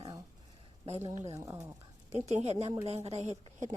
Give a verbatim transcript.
เอาใบเหลืองๆออกจริงๆเห็ดน้ำมือแรงก็ได้เห็ดเห็ด